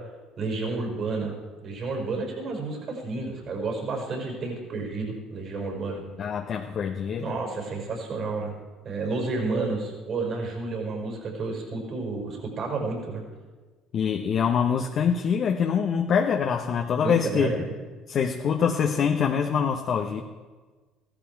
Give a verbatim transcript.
Legião Urbana. Legião Urbana tinha umas músicas lindas, cara. Eu gosto bastante de Tempo Perdido, Legião Urbana. Ah, Tempo Perdido. Nossa, é sensacional, né? É, Los Hermanos, pô, Ana Júlia é uma música que eu escuto, escutava muito, né? E, e é uma música antiga que não, não perde a graça, né? Toda vez que você escuta, você sente a mesma nostalgia.